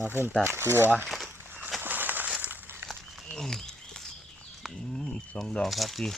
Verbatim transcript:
เพิ่มตัดกัวอีกสองดอกครับพี่